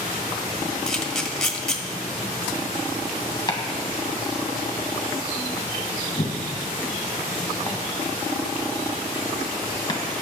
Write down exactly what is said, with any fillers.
(no speech)